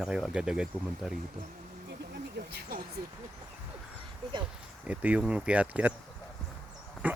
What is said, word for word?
kayo agad-agad pumunta rito. Ito yung kiat-kiat.